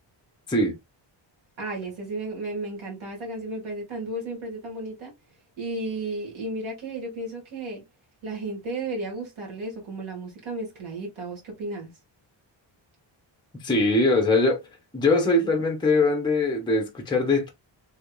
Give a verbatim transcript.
Sí, Ay, ese sí me, me, me encantaba esa canción, me parece tan dulce, me parece tan bonita. Y, y mira que yo pienso que la gente debería gustarle eso, como la música mezcladita. ¿Vos qué opinás? sí, o sea, yo, yo soy realmente fan de, de escuchar de todo.